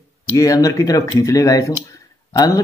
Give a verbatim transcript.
ये अंदर की तरफ खींच लेगा ऐसे अंदर